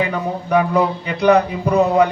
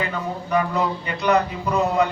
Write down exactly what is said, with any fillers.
దాంట్లో ఎట్లా ఇంప్రూవ్ అవ్వాలి